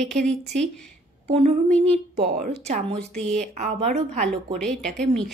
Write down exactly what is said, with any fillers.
রেখে দিচ্ছি। পনেরো মিনিট পর চামচ দিয়ে আবারও ভালো করে এটাকে মিক্স